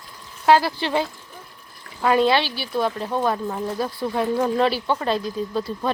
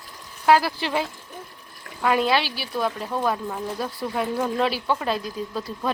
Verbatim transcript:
ખા દક્ષુભાઈ પાણી આવી ગયું હતું આપણે સવારમાં એટલે દક્ષુભાઈ નળી પકડાઈ દીધી બધું